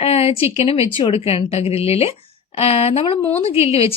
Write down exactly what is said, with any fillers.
ചിക്കനും വെച്ച് കൊടുക്കുകയാണ് കേട്ടോ ഗ്രില്ലിൽ. നമ്മൾ മൂന്ന് ഗ്രില്ല് വെച്ച്